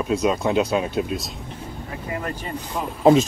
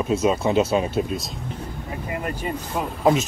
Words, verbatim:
His uh, clandestine activities. I can't let you in. Oh. I'm just